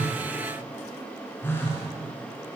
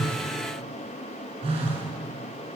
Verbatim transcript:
(no speech)